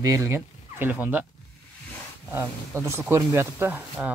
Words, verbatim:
berilgan telefonda. Doğrusu ko'rinib yotibdi.